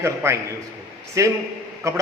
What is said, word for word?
कर पाएंगे उसको। सेम कपड़ा